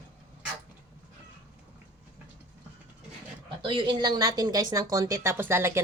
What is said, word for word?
Patuyuin lang natin guys ng konti tapos lalagyan